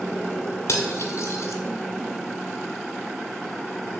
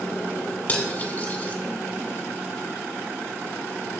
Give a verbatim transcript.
(no speech)